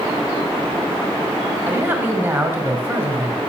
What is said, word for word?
I do not mean now to go further than that.